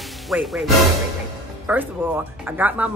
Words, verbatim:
Wait, wait, wait, wait, wait. First of all, I got my